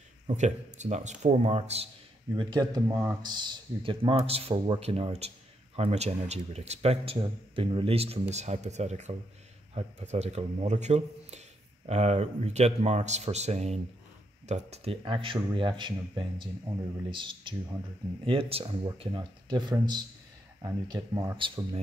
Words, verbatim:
Okay, so that was four marks. You would get the marks, you get marks for working out how much energy you would expect to have been released from this hypothetical hypothetical molecule. Uh, we get marks for saying that the actual reaction of benzene only releases two hundred eight and working out the difference, and you get marks for